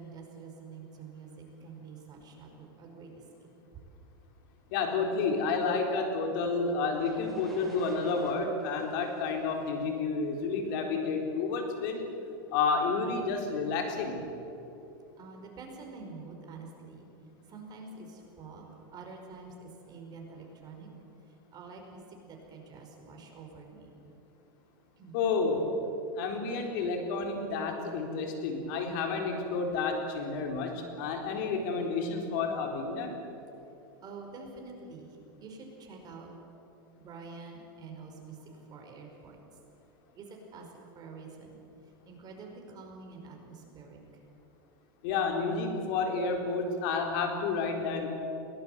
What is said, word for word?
just listening to music can be such a, a great escape. Yeah, totally. I like a total uh, little portion to another world, and that kind of music you usually gravitate towards when uh, you're just relaxing. Uh, depends on my mood, honestly. Sometimes it's folk, other times it's ambient electronic. I like music that can just wash over me. Oh, ambient electronic, that's interesting. I haven't explored that genre much. Uh, any recommendations for a beginner? Oh, definitely. You should check out Brian Eno's music for airports. It's a classic for a reason. Incredibly calming and atmospheric. Yeah, music for airports. I'll have to write that